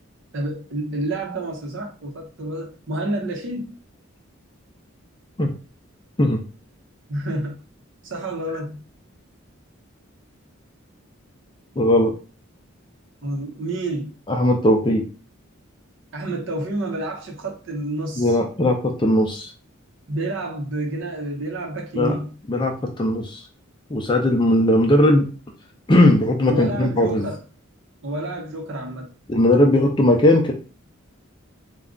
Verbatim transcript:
طب اللاعب ده مصري صح؟ وخط وسط مهند لاشين. صح ولا غلط؟ غلط. مين؟ أحمد توفيق. أحمد توفيق ما بيلعبش في خط النص. بيلعب بيلعب خط النص. بيلعب جنا... بيلعب باك لا يمين. بيلعب خط النص، وساعات الم- المدرب بيحط هو مكان كريم لاعب حافظ. جوكر، هو لاعب جوكر عامة. المدرب بيحط مكان